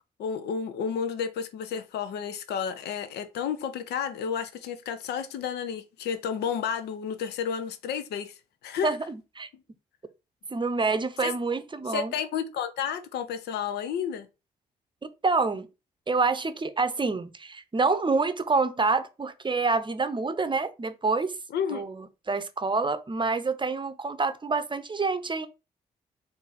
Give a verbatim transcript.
O, o, o mundo depois que você forma na escola é, é tão complicado. Eu acho que eu tinha ficado só estudando ali. Tinha tão bombado no terceiro ano uns três vezes. Ensino médio foi Você muito você bom. tem muito contato com o pessoal ainda? Então, eu acho que, assim, não muito contato, porque a vida muda, né? Depois Uhum. do, da escola, mas eu tenho contato com bastante gente, hein?